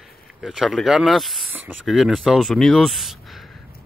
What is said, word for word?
echarle ganas, los que viven en Estados Unidos,